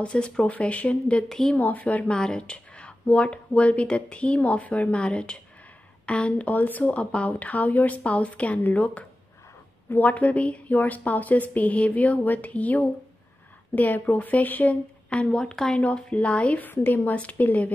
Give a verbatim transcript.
spouse's profession, the theme of your marriage. What will be the theme of your marriage? And also about how your spouse can look. What will be your spouse's behavior with you, their profession, and what kind of life they must be living.